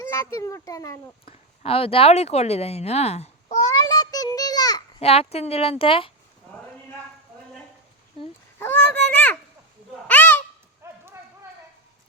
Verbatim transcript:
ಹೌದಾ? ಅವಳಿಗೆ ಕೊಡಲಿಲ್ಲ ನೀನು? ಯಾಕೆ ತಿಂದಿಲ್ಲಂತೆ?